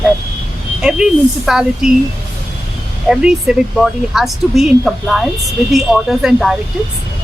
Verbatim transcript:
that every municipality, every civic body has to be in compliance with the orders and directives